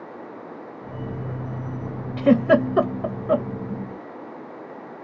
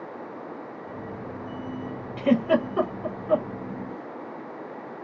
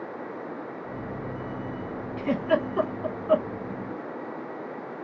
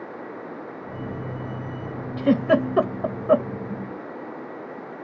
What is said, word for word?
(no speech)